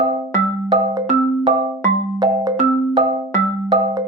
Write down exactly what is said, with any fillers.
(no speech)